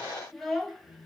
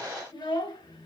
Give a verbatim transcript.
No.